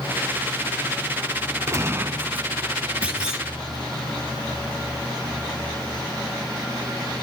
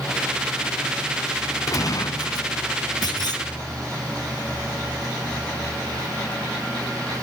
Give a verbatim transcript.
(no speech)